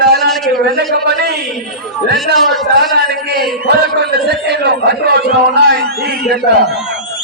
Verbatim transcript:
స్థానానికి వెళ్ళకపోయి రెండవ స్థానానికి పదకొండు సెకండ్లు అటు ఉన్నాయి ఈ జత.